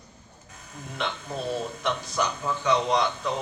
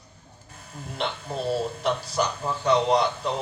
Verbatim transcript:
นะโมตัสสะภะคะวะโต